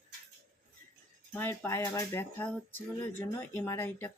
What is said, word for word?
মায়ের পায়ে আবার ব্যথা হচ্ছে বলে ওই জন্য এমআরআইটা